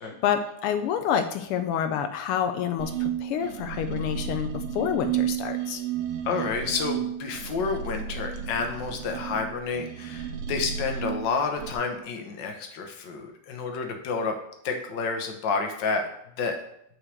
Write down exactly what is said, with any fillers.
But I would like to hear more about how animals prepare for hibernation before winter starts. All right, so before winter, animals that hibernate, they spend a lot of time eating extra food in order to build up thick layers of body fat that